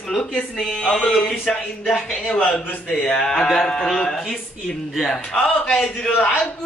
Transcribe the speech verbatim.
melukis nih. Oh, melukis yang indah kayaknya bagus deh ya. Agar terlukis indah. Oh, kayak judul lagu.